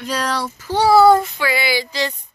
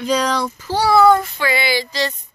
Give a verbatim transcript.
will pull for this